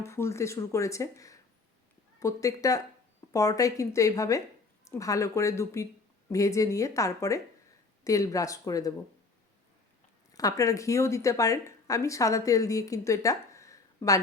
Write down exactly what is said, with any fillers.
ফুলতে শুরু করেছে। প্রত্যেকটা পরোটাই কিন্তু এইভাবে ভালো করে দু পিঠ ভেজে নিয়ে তারপরে তেল ব্রাশ করে দেব। আপনারা ঘিও দিতে পারেন, আমি সাদা তেল দিয়ে কিন্তু এটা